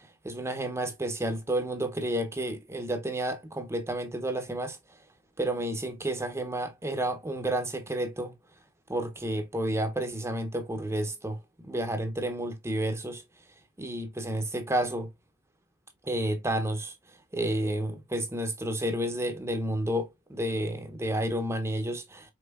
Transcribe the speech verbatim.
Es una gema especial. Todo el mundo creía que él ya tenía completamente todas las gemas, pero me dicen que esa gema era un gran secreto porque podía precisamente ocurrir esto, viajar entre multiversos y pues en este caso eh, Thanos, eh, pues nuestros héroes de- del mundo de, de Iron Man y ellos.